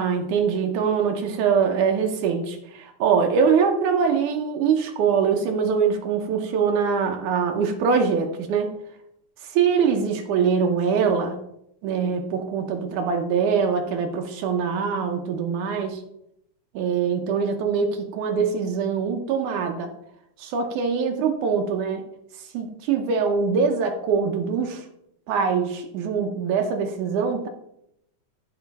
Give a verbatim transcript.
Ah, entendi. Então, é uma notícia é, recente. Ó, eu já trabalhei em, em escola, eu sei mais ou menos como funciona a- os projetos, né? Se eles escolheram ela, né, por conta do trabalho dela, que ela é profissional e tudo mais, é, então eles já estão meio que com a decisão tomada. Só que aí entra o ponto, né? Se tiver um desacordo dos pais junto dessa decisão,